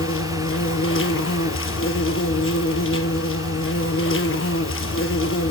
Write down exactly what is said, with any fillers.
Thank you.